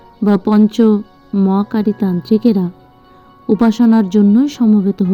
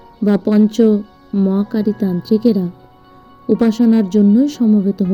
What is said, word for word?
বা পঞ্চ মকারী তান্ত্রিকেরা উপাসনার জন্যই সমবেত